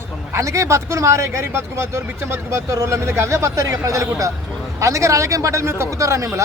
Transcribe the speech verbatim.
అందుకే బతుకులు మారే, గరీబ్ బతుకు బతుకుతారు, బిచ్చం బతుకు బతుకుతారు, రోడ్ల మీద గవ్వే బతారు ఇక ప్రజలు కూడా. అందుకే రాజకీయ పార్టీలు మీరు తొక్కుతారా మిమ్మల్ని?